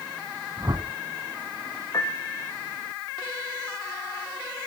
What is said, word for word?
(no speech)